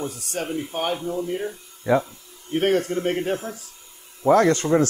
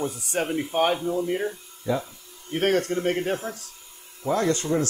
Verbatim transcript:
was a seventy-five millimeter. Yep. You think that's going to make a difference? Well, I guess we're going to